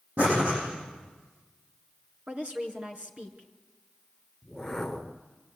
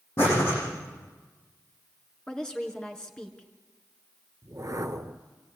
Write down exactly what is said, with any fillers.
For this reason I speak.